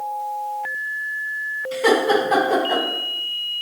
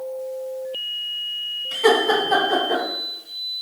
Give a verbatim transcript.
(no speech)